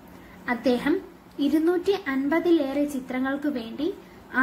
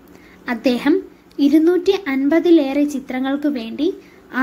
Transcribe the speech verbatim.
അദ്ദേഹം ഇരുന്നൂറ്റി അൻപതിലേറെ ചിത്രങ്ങൾക്കു വേണ്ടി